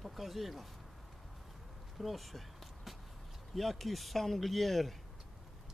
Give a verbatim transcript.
Pokazywał. Proszę. Jakiś Sanglier.